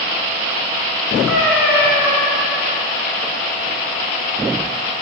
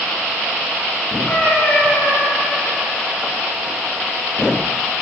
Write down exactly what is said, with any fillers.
(no speech)